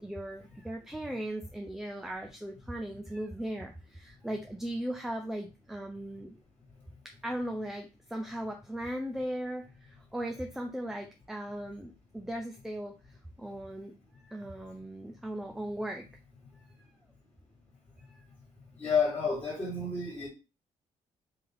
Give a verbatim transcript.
your your parents and you are actually planning to move there, like do you have like um I don't know, like somehow a plan there, or is it something like um there's still on um I don't know, on work? Yeah, no, definitely.